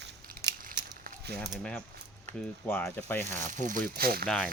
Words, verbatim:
เนี่ยเห็นไหมครับคือกว่าจะไปหาผู้บริโภคได้